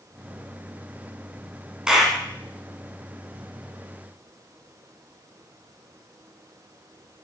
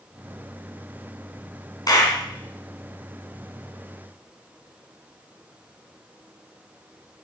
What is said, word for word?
(no speech)